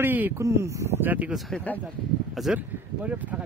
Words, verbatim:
कुन जातिको छ यता हजुर